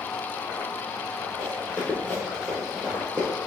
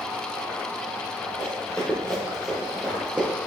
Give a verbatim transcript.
(no speech)